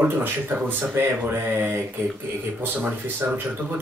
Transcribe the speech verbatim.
Oltre a una scelta consapevole che, che, che possa manifestare un certo potere,